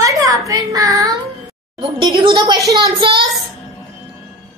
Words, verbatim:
What happened, ma'am? Did you do the question answers?